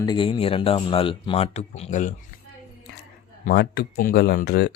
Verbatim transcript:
பண்டிகையின் இரண்டாம் நாள் மாட்டுப்பொங்கல். மாட்டுப்பொங்கல் அன்று